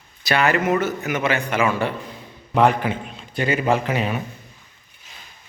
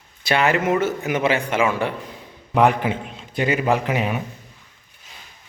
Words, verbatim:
ചാരുമൂട് എന്ന് പറയുന്ന സ്ഥലമുണ്ട്. ബാൽക്കണി, ചെറിയൊരു ബാൽക്കണിയാണ്.